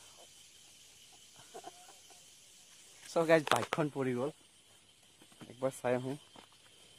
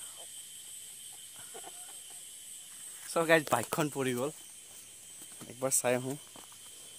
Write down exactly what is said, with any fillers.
So guys, bikeখন পৰি গ'ল একবাৰ চাই আহোঁ